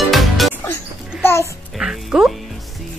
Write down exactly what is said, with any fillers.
Aku